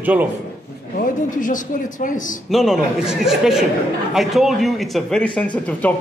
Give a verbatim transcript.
Jollof. Why don't you just call it rice? No, no, no. It's, it's special. I told you it's a very sensitive topic.